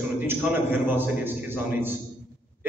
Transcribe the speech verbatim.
Ինչքան եմ հենված եմ ես քեզանից,